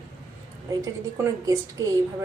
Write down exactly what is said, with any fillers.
এটা যদি কোনো গেস্টকে এইভাবে